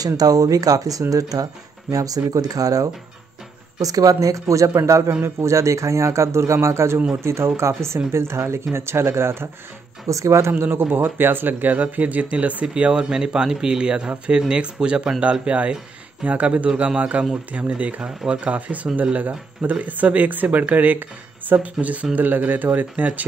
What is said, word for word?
था वो भी काफ़ी सुंदर था, मैं आप सभी को दिखा रहा हूँ। उसके बाद नेक्स्ट पूजा पंडाल पे हमने पूजा देखा। यहाँ का दुर्गा माँ का जो मूर्ति था वो काफ़ी सिंपल था लेकिन अच्छा लग रहा था। उसके बाद हम दोनों को बहुत प्यास लग गया था, फिर जितनी लस्सी पिया और मैंने पानी पी लिया था। फिर नेक्स्ट पूजा पंडाल पे आए, यहाँ का भी दुर्गा माँ का मूर्ति हमने देखा और काफ़ी सुंदर लगा। मतलब सब एक से बढ़कर एक, सब मुझे सुंदर लग रहे थे और इतने अच्छे